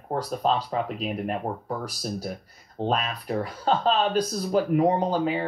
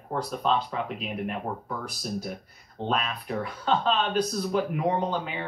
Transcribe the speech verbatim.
Of course, the Fox Propaganda Network bursts into laughter. Ha ha, this is what normal America